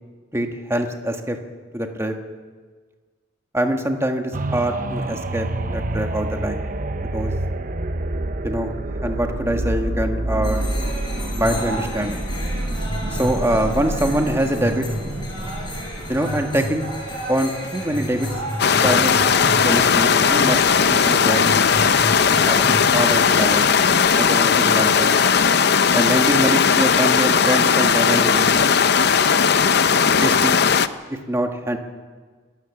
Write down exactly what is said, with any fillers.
to it helps escape to the trap. I mean, sometimes it is hard to escape the trap of the bank because you know. And what could I say? You can uh, might be understand. So uh, once someone has a debit, you know, and taking on too many debits, silence will be too much problem. And it's harder to balance and the working life. And lending money to your family and friends can damage your business if not hand,